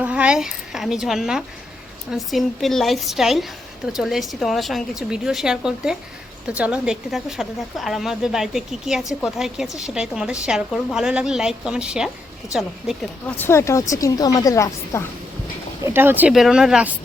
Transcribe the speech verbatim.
High, আমি ঝর্ণা, simple lifestyle. তো চলে এসেছি তোমাদের সঙ্গে কিছু ভিডিও শেয়ার করতে। তো চলো দেখতে থাকো, সাথে থাকো, আর আমাদের বাড়িতে কি কি আছে, কোথায় কি আছে সেটাই তোমাদের শেয়ার করবো। ভালো লাগলে লাইক কমেন্ট শেয়ার। তো চলো দেখতে থাকো। আচ্ছা, এটা হচ্ছে কিন্তু আমাদের রাস্তা, এটা হচ্ছে বেরোনোর রাস্তা।